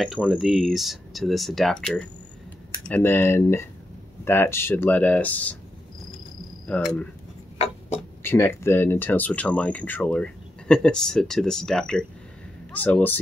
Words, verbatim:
Connect one of these to this adapter, and then that should let us um, connect the Nintendo Switch Online controller to this adapter. So we'll see.